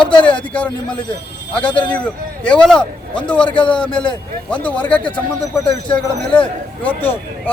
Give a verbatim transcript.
ಜವಾಬ್ದಾರಿ ಅಧಿಕಾರ ನಿಮ್ಮಲ್ಲಿದೆ. ಹಾಗಾದರೆ ನೀವು ಕೇವಲ ಒಂದು ವರ್ಗದ ಮೇಲೆ, ಒಂದು ವರ್ಗಕ್ಕೆ ಸಂಬಂಧಪಟ್ಟ ವಿಷಯಗಳ ಮೇಲೆ ಇವತ್ತು